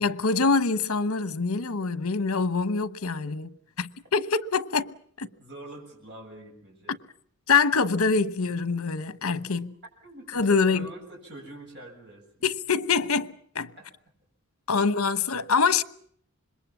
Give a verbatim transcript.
Ya kocaman insanlarız. Niye lavabo? Benim lavabom yok yani. Zorla tut lavaboya gitmece. Ben kapıda bekliyorum böyle erkek kadını Sonra bekliyorum. baksa çocuğum içeride dersin. Ondan sonra ama ş-